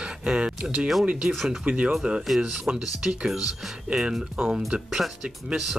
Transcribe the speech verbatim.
and the only difference with the other is on the stickers and on the plastic missile.